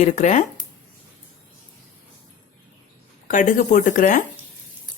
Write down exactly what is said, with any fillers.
இருக்கிறேன். கடுகு போட்டுக்கிறேன்.